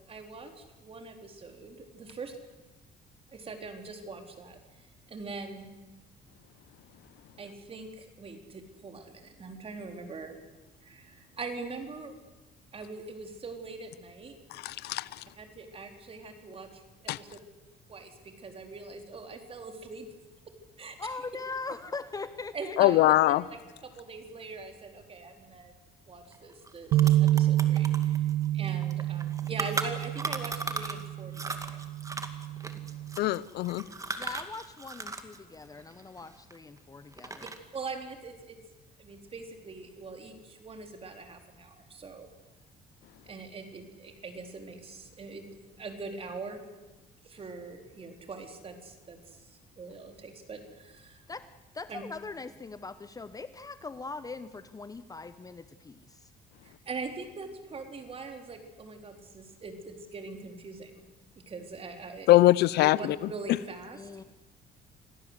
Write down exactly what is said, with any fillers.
I watched one episode, the first, I sat down and just watched that, and then I think, wait, did, hold on a minute, I'm trying to remember. I remember I was, it was so late at night, I had to, I actually had to watch episode twice because I realized, oh, I fell asleep. Oh no! And oh wow. Like a couple days later, I said, okay, I'm gonna watch this, this episode three. And um, yeah, I, I think I watched three and four together. Mm, uh-huh. Yeah, I watched one and two together, and I'm gonna watch three and four together. Well, I mean, it's it's, it's I mean, it's basically, well, each one is about a half an hour, so, and it, it, it I guess it makes it, a good hour for, you know, twice. That's that's. Really all it takes, but that that's um, another nice thing about the show. They pack a lot in for twenty-five minutes apiece, and I think that's partly why I was like, "Oh my god, this is it's it's getting confusing because I, I, so much is happening really fast."